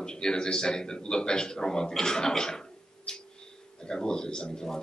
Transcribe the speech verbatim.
Érzés szerint Budapest romantikus nem sem. Nekem volt része, mint romantikus.